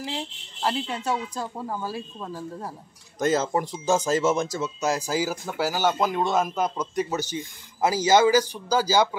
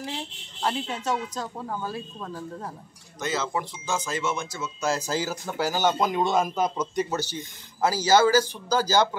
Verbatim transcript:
आणि त्यांचा उत्साह पाहून आम्हालाही खूप आनंद झाला। ताई आपण सुद्धा साईबाबांचे भक्त आहे, साई रत्न पॅनल आपण निवडून आणता प्रत्येक वर्षी आणि यावेळेस सुद्धा ज्या